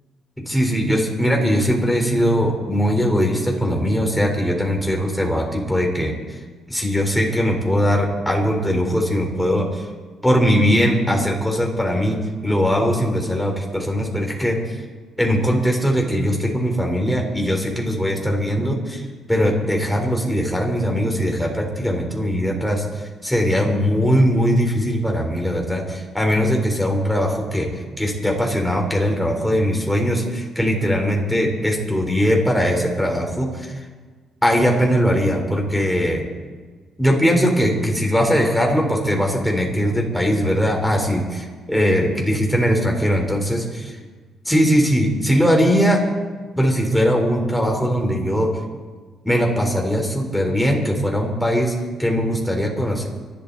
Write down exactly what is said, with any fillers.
Sí, sí, yo, s- mira que yo siempre he sido muy egoísta con lo mío, o sea que yo también soy reservado, tipo de que si yo sé que me puedo dar algo de lujo, si me puedo, por mi bien, hacer cosas para mí, lo hago sin pensar en las otras personas, pero es que en un contexto de que yo estoy con mi familia y yo sé que los voy a estar viendo, pero dejarlos y dejar a mis amigos y dejar prácticamente mi vida atrás sería muy, muy difícil para mí, la verdad, a menos de que sea un trabajo que, que esté apasionado, que era el trabajo de mis sueños, que literalmente estudié para ese trabajo, ahí apenas lo haría, porque yo pienso que, que si vas a dejarlo, pues te vas a tener que ir del país, ¿verdad? Ah, sí, eh, que dijiste en el extranjero, entonces... Sí, sí, sí, sí lo haría, pero si fuera un trabajo donde yo me la pasaría súper bien, que fuera un país que me gustaría conocer.